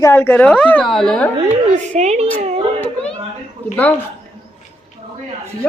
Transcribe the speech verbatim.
ਗੱਲ ਕਰੋ ਸਤਿ ਸ਼੍ਰੀ ਅਕਾਲ ਕਿੱਦਾਂ